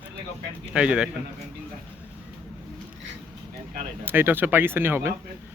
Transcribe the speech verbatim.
এই যে দেখেন এইটা হচ্ছে পাকিস্তানি হবে।